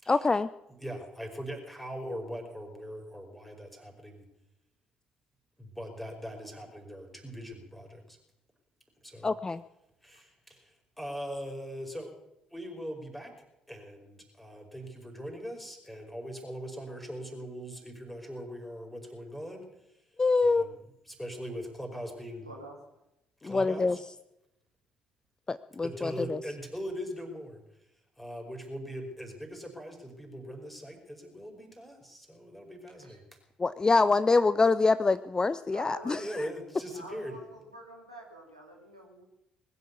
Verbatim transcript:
Okay. Yeah, I forget how or what or where or why that's happening, but that that is happening. There are two vision projects. So, Okay. uh, so we will be back, and uh, thank you for joining us. And always follow us on our show socials if you're not sure where we are or what's going on, um, especially with Clubhouse being What it Clubhouse is, but with what until it it, is. until it is no more, uh, which will be as big a surprise to the people who run this site as it will be to us. So that'll be fascinating. What, yeah, one day we'll go to the app and be like, where's the app? Yeah, it just disappeared.